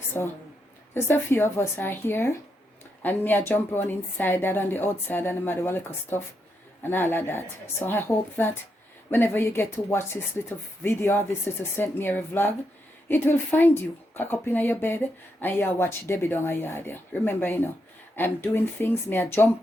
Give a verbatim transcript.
So just a few of us are here, and me I jump around inside that on the outside, and I do a little stuff and all of that. So I hope that whenever you get to watch this little video, this little Saint Mary vlog, it will find you cock up in your bed and you watch Debbie down a yard. Remember, you know, I'm doing things, me I jump